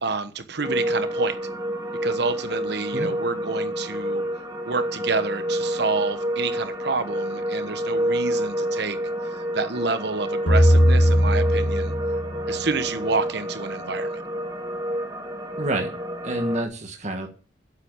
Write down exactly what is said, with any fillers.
um, to prove any kind of point, because ultimately, you know, we're going to work together to solve any kind of problem, and there's no reason to take that level of aggressiveness, in my opinion, as soon as you walk into an environment. Right. And that's just kind of